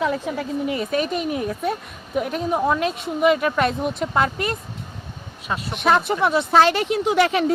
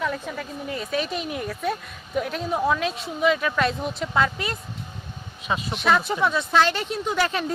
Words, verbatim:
কালেকশনটা কিন্তু নিয়ে গেছে, এইটাই নিয়ে গেছে। তো এটা কিন্তু অনেক সুন্দর, এটার প্রাইস হচ্ছে পার পিস সাতশো পঞ্চাশ। সাইডে কিন্তু দেখেন